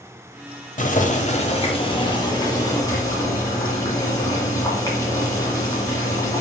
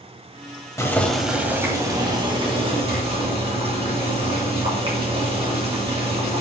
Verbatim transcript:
(no speech)